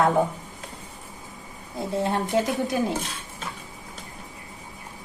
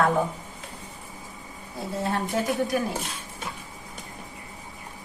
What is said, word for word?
ভালো। এটা এখন কেটে কুটে নেই।